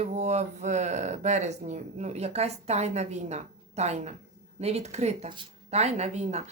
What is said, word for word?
Його в березні, ну, якась тайна війна, тайна, невідкрита тайна війна.